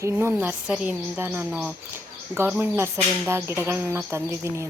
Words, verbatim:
ಇನ್ನೊಂದು ನರ್ಸರಿಯಿಂದ ನಾನು ಗೌರ್ಮೆಂಟ್ ನರ್ಸರಿಯಿಂದ ಗಿಡಗಳನ್ನ ತಂದಿದ್ದೀನಿ